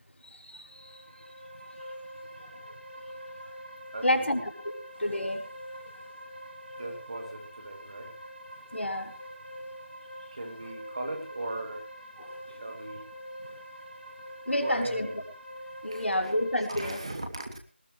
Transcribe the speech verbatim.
Let's end up today. That was it today, right? Yeah. Can we call it or shall we We'll go ahead? continue. Yeah, we'll continue.